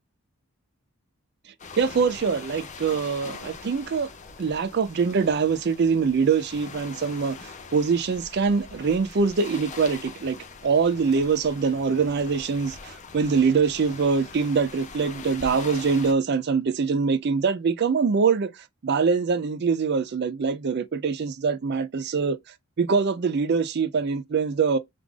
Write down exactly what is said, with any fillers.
Yeah, for sure. Like, uh, I think uh, lack of gender diversity in leadership and some uh, positions can reinforce the inequality. Like all the levels of the organizations, when the leadership uh, team that reflect the diverse genders and some decision making that become a more balanced and inclusive also. Like like the reputations that matters uh, because of the leadership and influence the